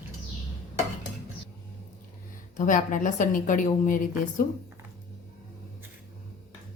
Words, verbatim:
હવે આપણે લસણની કળીઓ ઉમેરી દઈશું.